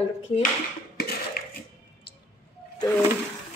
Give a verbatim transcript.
रखी है। तो